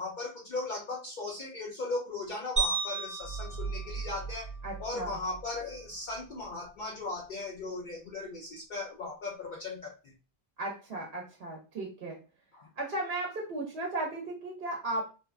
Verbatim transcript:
वहाँ पर कुछ लोग लगभग सौ से डेढ़ सौ लोग रोजाना वहाँ पर सत्संग सुनने के लिए जाते हैं। अच्छा। और वहाँ पर संत महात्मा जो आते हैं जो रेगुलर बेसिस पर वहाँ पर प्रवचन करते हैं। अच्छा अच्छा ठीक है। अच्छा मैं आपसे पूछना चाहती थी कि क्या आप